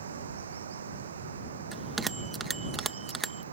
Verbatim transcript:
(no speech)